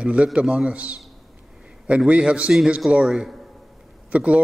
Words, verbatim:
and lived among us. And we have seen his glory, the glory